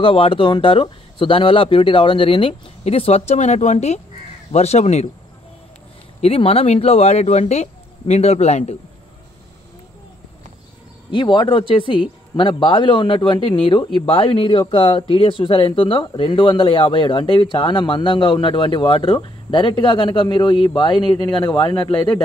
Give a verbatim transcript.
వాడుతూ ఉంటారు. సో దానివల్ల ఆ ప్యూరిటీ రావడం జరిగింది. ఇది స్వచ్ఛమైనటువంటి వర్షపు నీరు. ఇది మనం ఇంట్లో వాడేటువంటి మినరల్ ప్లాంట్. ఈ వాటర్ వచ్చేసి మన బావిలో ఉన్నటువంటి నీరు. ఈ బావి నీరు యొక్క టీడీఎస్ చూసారా ఎంత ఉందో, రెండు వందల యాభై ఏడు. అంటే ఇవి చాలా మందంగా ఉన్నటువంటి వాటరు. డైరెక్ట్గా కనుక మీరు ఈ బావి నీటిని కనుక వాడినట్లయితే